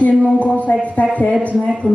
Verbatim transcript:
não consegue ficar quieto, né?